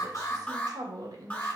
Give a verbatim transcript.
six sixty troubled in